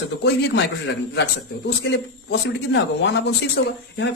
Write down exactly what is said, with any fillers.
तो कोई भी एक माइक्रो रख सकते हो, तो उसके लिए पॉसिबिलिटी कितना होगा, वन अपॉन सिक्स होगा। यहाँ